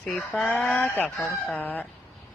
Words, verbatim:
สีฟ้าจากท้องฟ้า